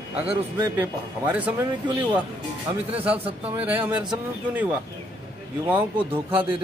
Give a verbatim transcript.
अगर उसमें पेपर हमारे समय में क्यों नहीं हुआ? हम इतने साल सत्ता में रहे, हमारे समय में क्यों नहीं हुआ? युवाओं को धोखा दे